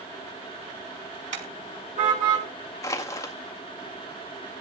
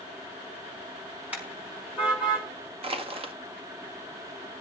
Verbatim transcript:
(no speech)